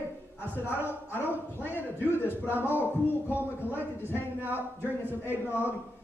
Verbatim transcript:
I said, I don't, I don't plan to do this, but I'm all cool, calm, and collected, just hanging out, drinking some eggnog,